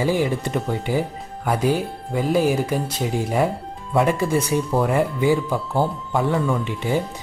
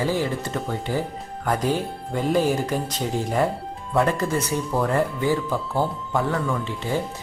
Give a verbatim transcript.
இலையை எடுத்துகிட்டு போயிட்டு அதே வெள்ளை எருக்கன் செடியில் வடக்கு திசை போகிற வேர் பக்கம் பள்ளம் நோண்டிட்டு